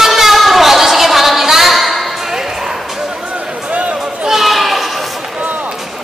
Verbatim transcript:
판매 앞으로 와주시기 바랍니다.